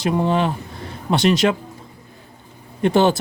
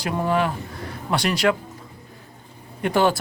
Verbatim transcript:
yung mga machine shop ito.